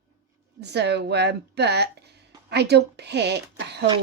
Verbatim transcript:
So, um, but I don't pick a whole